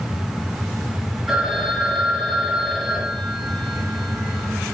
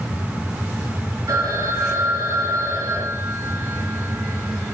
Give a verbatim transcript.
(no speech)